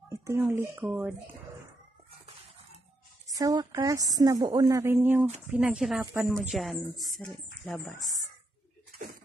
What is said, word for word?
Ito yung likod. Sa wakas, nabuo na rin yung pinaghirapan mo dyan sa labas.